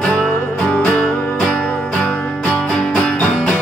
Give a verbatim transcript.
(no speech)